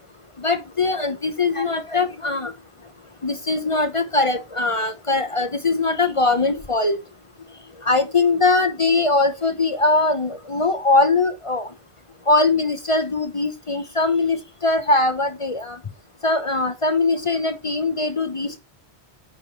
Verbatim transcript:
But the, uh, this is not a uh, this is not a correct uh, cor- uh, this is not a government fault. I think that they also the uh, no all uh, all ministers do these things. Some minister have a they uh, some uh, some minister in a team they do these